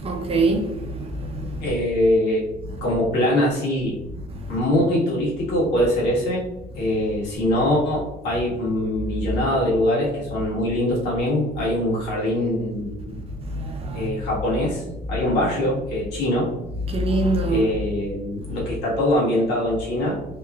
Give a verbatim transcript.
Ok. Eh, como plan así muy turístico puede ser ese. Eh, si no, hay millonada de lugares que son muy lindos también. Hay un jardín eh, japonés, hay un barrio eh, chino, Qué lindo. eh, lo que está todo ambientado en China